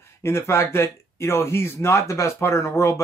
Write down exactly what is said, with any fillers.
in the fact that, you know, he's not the best putter in the world, but